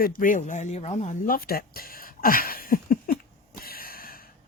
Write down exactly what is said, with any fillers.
reel earlier on. I loved it. Uh,